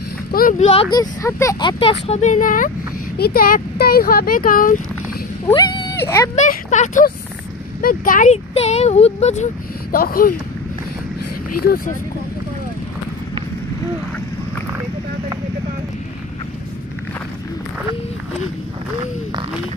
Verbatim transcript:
কোনো ব্লগের সাথে অ্যাটাচ হবে না, এটা একটাই হবে, কারণ ওই এবার পাথর গাড়িতে উঠবো তখন ভিডিও শেষ করবো।